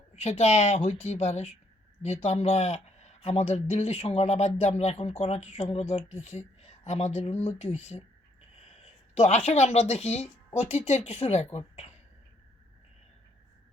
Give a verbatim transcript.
সেটা হইতেই পারে, যেহেতু আমরা আমাদের দিল্লির সংখ্যাটা বাদ দিয়ে আমরা এখন করাচি সংখ্যা ধরতেছি, আমাদের উন্নতি হয়েছে। তো আসলে আমরা দেখি অতীতের কিছু রেকর্ড।